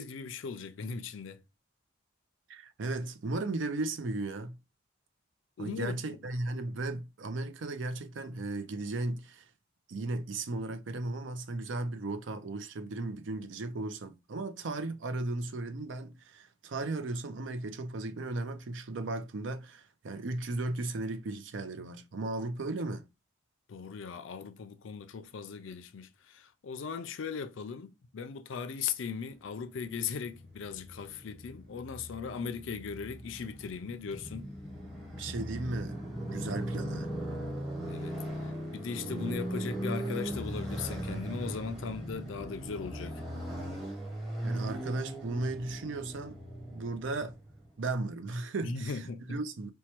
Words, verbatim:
gibi bir şey olacak benim için de. Evet, umarım gidebilirsin bir gün ya. Umuyorum. Gerçekten yani ve Amerika'da gerçekten e, gideceğin yine isim olarak veremem ama sana güzel bir rota oluşturabilirim bir gün gidecek olursam. Ama tarih aradığını söyledin. Ben tarih arıyorsam Amerika'ya çok fazla gitmeni önermem. Çünkü şurada baktığımda yani üç yüz dört yüz senelik bir hikayeleri var. Ama Avrupa öyle mi? Doğru ya, Avrupa bu konuda çok fazla gelişmiş. O zaman şöyle yapalım. Ben bu tarihi isteğimi Avrupa'yı gezerek birazcık hafifleteyim. Ondan sonra Amerika'yı görerek işi bitireyim. Ne diyorsun? Bir şey diyeyim mi? Güzel plan ha. Evet. Bir de işte bunu yapacak bir arkadaş da bulabilirsem kendime, o zaman tam da daha da güzel olacak. Yani arkadaş bulmayı düşünüyorsan burada ben varım. Biliyorsun.